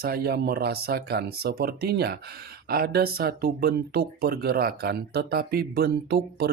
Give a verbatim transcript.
saya merasakan sepertinya ada satu bentuk pergerakan, tetapi bentuk pergerakan